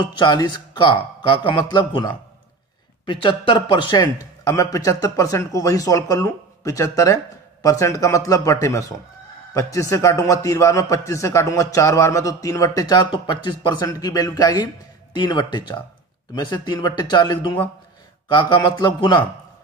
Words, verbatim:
चालीस का का का मतलब गुना पिचहत्तर परसेंट। अब मैं पिचहत्तर परसेंट को वही सॉल्व कर लूं, पिचहत्तर है, परसेंट का मतलब बटे में सौ। पच्चीस से काटूंगा तीन बार में, पच्चीस से काटूंगा चार बार में, तो तीन बट्टे चार, तो पच्चीस परसेंट की वैल्यू क्या आएगी, तीन बट्टे चार। तो मैं से तीन बट्टे चार लिख दूंगा। का का मतलब गुना